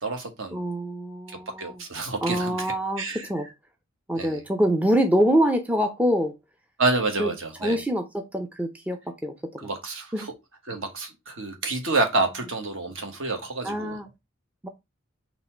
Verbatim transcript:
떨었었던 기억밖에 어. 없어 없긴 한데. 아 그쵸. 맞아요. 네. 저 그 물이 너무 많이 튀어 갖고 맞아, 맞아, 그 맞아. 네. 정신없었던 그 기억밖에 없었던 그 것 막 같아요. 소 그 막 소 그 귀도 약간 아플 정도로 엄청 소리가 커 가지고. 아. 막